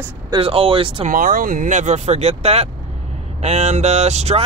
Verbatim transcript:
There's always tomorrow, never forget that. And uh, strive